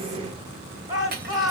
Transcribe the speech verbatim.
(no speech)